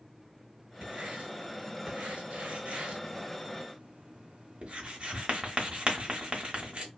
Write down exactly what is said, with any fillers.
(no speech)